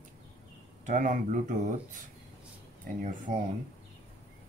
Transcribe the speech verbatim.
Turn on Bluetooth in your phone.